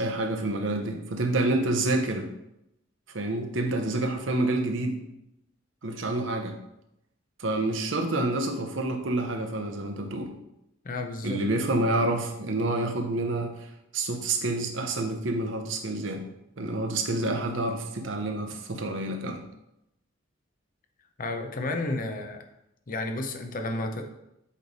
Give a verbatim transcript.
اي حاجه في المجالات دي، فتبدا ان انت تذاكر، فاهمني، تبدا تذاكر حرفيا مجال جديد معرفتش عنه حاجه. فمش شرط الهندسه توفر لك كل حاجه فعلا زي ما انت بتقول. اه اللي بالظبط. بيفهم هيعرف ان هو ياخد منها السوفت سكيلز احسن بكتير من الهارد سكيلز، يعني ان الهارد سكيلز اي حد يعرف يتعلمها في فتره قليله كمان. آه كمان آه، يعني بص انت لما